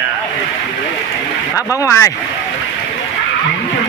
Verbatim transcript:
Phát bóng ngoài.